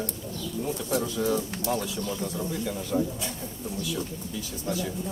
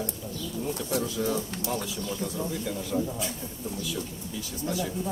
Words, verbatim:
Ну, тепер вже мало що можна зробити, на жаль, тому що більшість наших